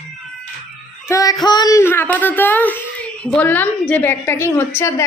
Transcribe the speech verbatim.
তো এখন আপাতত বললাম যে ব্যাগ প্যাকিং হচ্ছে আর